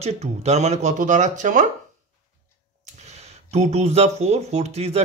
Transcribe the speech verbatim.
Two, তার মানে কত দাঁড়াচ্ছে আমার? Two two is the four, four three is the